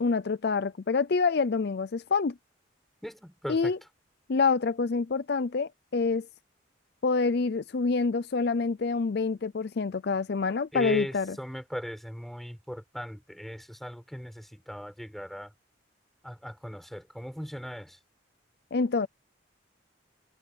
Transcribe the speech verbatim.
una trotada recuperativa y el domingo haces fondo. Listo, perfecto. Y la otra cosa importante es poder ir subiendo solamente un veinte por ciento cada semana para evitar... Eso me parece muy importante. Eso es algo que necesitaba llegar a, a, a conocer. ¿Cómo funciona eso? Entonces,